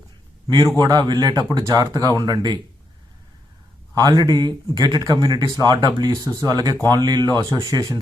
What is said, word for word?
మీరు కూడా వెళ్ళేటప్పుడు జాగ్రత్తగా ఉండండి. ఆల్రెడీ గేటెడ్ కమ్యూనిటీస్లో ఆర్డబ్ల్యూఎస్ అలాగే కాలనీల్లో అసోసియేషన్